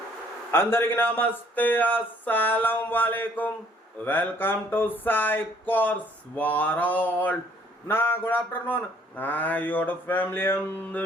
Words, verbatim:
అందరికీ నమస్తే, అస్సలం వాలేకుం. Welcome to Sai course world. నా గుడ్ ఆఫ్టర్నూన్ నా యూట్యూబ్ ఫ్యామిలీ.